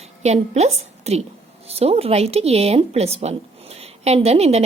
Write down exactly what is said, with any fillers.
n plus three. So write a n plus one. And then in the